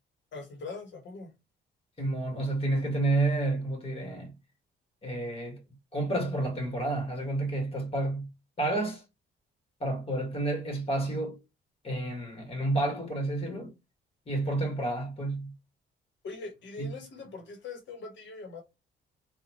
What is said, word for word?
¿A las entradas? ¿A poco? Simón, o sea, tienes que tener, ¿cómo te diré? Eh, compras por la temporada. Haz de cuenta que estás pag- pagas para poder tener espacio en, en un palco, por así decirlo, y es por temporada, pues. Oye, ¿y de ahí no Y es el deportista este, un batillo llamado?